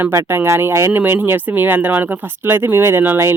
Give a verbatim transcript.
పట్టం కానీ అవన్నీ మెయింటైన్ చేస్తే మేమే అందరం అనుకుని ఫస్ట్లో అయితే మేమే తిన్నాం లైన్